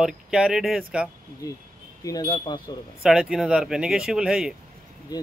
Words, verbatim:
और क्या रेट है इसका? जी तीन हजार पाँच सौ रुपये, साढ़े तीन हजार रुपये। नेगोशिएबल है ये?